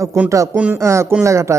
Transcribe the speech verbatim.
কোনটা কোন কোন লেখাটা